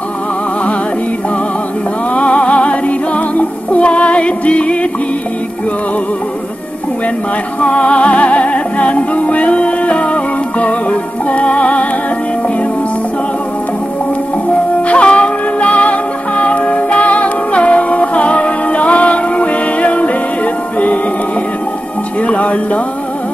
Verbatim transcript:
Arirang, arirang, why did he go when my heart and the willow both wanted him so? How long, how long, oh, how long will it be till our love